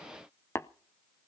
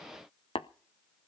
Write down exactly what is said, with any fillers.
(no speech)